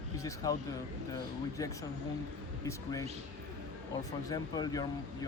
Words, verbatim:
This is how the, the rejection wound is created. Or for example, your, your